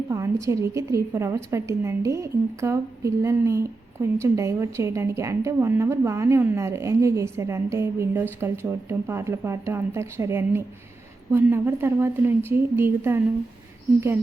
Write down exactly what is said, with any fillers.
పాండిచేరికి three four hours పట్టిందండి. ఇంకా పిల్లల్ని కొంచెం డైవర్ట్ చేయడానికి అంటే వన్ అవర్ బాగానే ఉన్నారు, ఎంజాయ్ చేశారు. అంటే విండోస్ కల్ చూడటం, పాటలు పాడటం, అంతాక్షరి అన్నీ. వన్ అవర్ తర్వాత నుంచి దిగుతాను ఇంకెంత